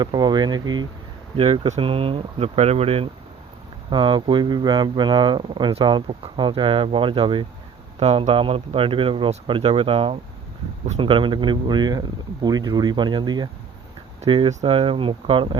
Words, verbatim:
ਪ੍ਰਭਾਵ ਇਹ ਨੇ ਕਿ ਜੇ ਕਿਸੇ ਨੂੰ ਦੁਪਹਿਰੇ ਵੇਲੇ ਕੋਈ ਵੀ ਬਿਨਾਂ ਇਨਸਾਨ ਭੁੱਖਾ ਤੇ ਆਇਆ ਬਾਹਰ ਜਾਵੇ ਤਾਂ ਤਾਂ ਮਤਲਬ ਥਰਟੀ ਫਾਈਵ ਦਾ ਕ੍ਰੋਸ ਕਰ ਜਾਵੇ ਤਾਂ ਉਸ ਨੂੰ ਗਰਮੀ ਲੱਗਣੀ ਪੂਰੀ ਪੂਰੀ ਜ਼ਰੂਰੀ ਬਣ ਜਾਂਦੀ ਹੈ। ਅਤੇ ਇਸ ਦਾ ਮੁੱਖ ਕਾਰਨ